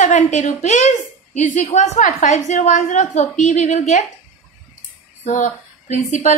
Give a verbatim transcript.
seventy rupees is equals what? five zero one zero. So P we will get. So principal